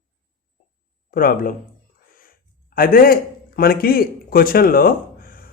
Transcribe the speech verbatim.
Problem. అదే మనకి క్వశ్చన్లో